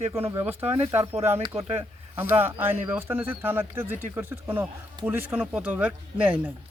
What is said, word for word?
দিয়ে কোনো ব্যবস্থা হয়নি। তারপরে আমি কোর্টে আমরা আইনি ব্যবস্থা নিয়েছি, থানাতে জিটি করছি, কোনো পুলিশ কোনো পদক্ষেপ নেয় নাই।